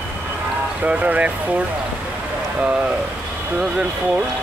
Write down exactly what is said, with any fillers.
Toyota RAV four uh, two thousand four.